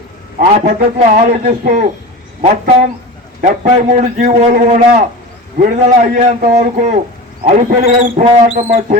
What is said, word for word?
ఆ పద్ధతిలో ఆలోచిస్తూ మొత్తం డెబ్బై మూడు జీవోలు కూడా విడుదల అయ్యేంత వరకు అలుపెలుగని పోరాటం